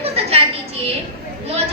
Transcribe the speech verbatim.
सजा दीजिए।